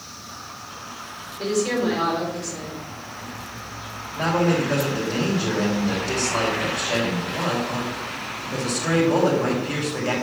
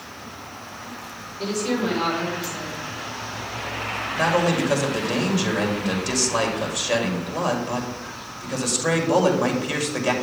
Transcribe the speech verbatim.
It is here my auto said. Not only because of the danger and the dislike of shedding blood, but because a stray bullet might pierce the gap.